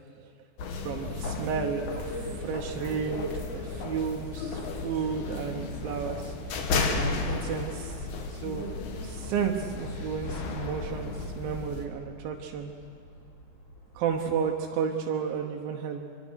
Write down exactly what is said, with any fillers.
From the smell of fresh rain, fumes, food and flowers, sense. So sense influence emotions, memory and attraction, comfort, culture and even health.